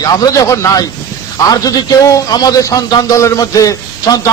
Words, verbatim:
আমরা যখন নাই, আর যদি কেউ আমাদের সন্তান দলের মধ্যে সন্তান